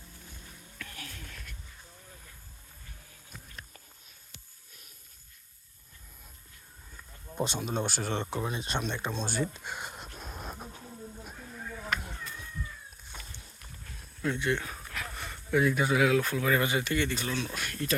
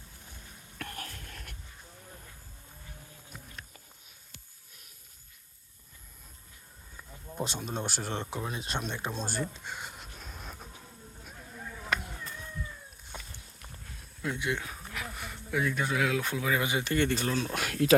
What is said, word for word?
পছন্দ হলে অবশ্যই যোগাযোগ করবেন। এই সামনে একটা মসজিদ, এই যে এদিকটা চলে গেল ফুলবাড়ি বাজার থেকে, এদিকে হলো ইটা